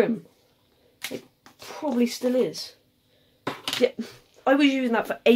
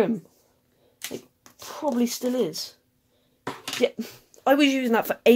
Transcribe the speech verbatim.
It probably still is. Yeah, I was using that for